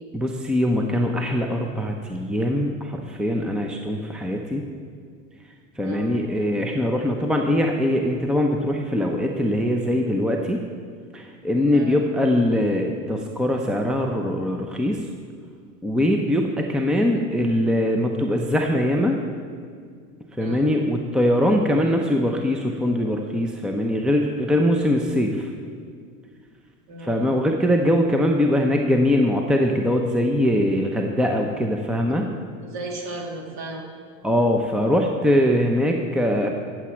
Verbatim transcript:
بصي، هما كانوا احلى اربع ايام حرفيا انا عشتهم في حياتي. فماني مم. إيه، احنا رحنا طبعا. ايه إيه، انت طبعا بتروحي في الاوقات اللي هي زي دلوقتي، ان مم. بيبقى ال- التذكرة سعرها ر- رخيص. وبيبقى كمان ال- ما بتبقى الزحمة ياما. مم. فاهماني؟ والطيران كمان نفسه يبقى رخيص، والفندق يبقى رخيص. فاهماني؟ غير غير موسم الصيف. فاهمة؟ وغير كده الجو كمان بيبقى هناك جميل معتدل كده زي الغردقة وكده. فاهمة؟ زي شرم، فاهم. اه، فروحت هناك.